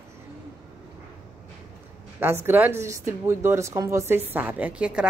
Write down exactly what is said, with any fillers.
Das grandes distribuidoras, como vocês sabem. Aqui é